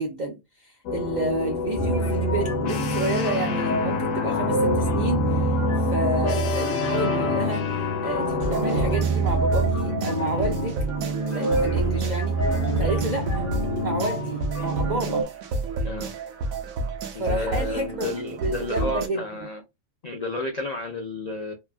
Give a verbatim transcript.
جدًا. ال الفيديو فيه بنت بنت صغيرة يعني ممكن تبقى خمس، ست سنين، فبنحاول نقول لها آآ أنتِ بتعملي الحاجات دي مع باباكِ أو مع والدِك، لإنه كان English يعني، فقالت له: "لأ، مع والدي، مع بابا." آه. فراح ده قال حكمة ده اللي هو جامدة جدًا. آآ ده اللي هو بيتكلم عن ال